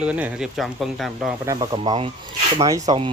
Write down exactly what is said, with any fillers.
เลื่อนเนี่ยเรียบจำเปิงตามดองไปได้บากระมองสมัยส่ง